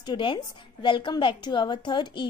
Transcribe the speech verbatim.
Students, welcome back to our third E